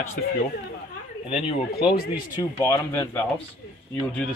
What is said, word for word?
the fuel. And then you will close these two bottom vent valves. You will do the